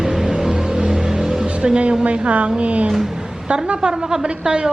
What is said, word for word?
Gusto niya yung may hangin. Tara na para makabalik tayo.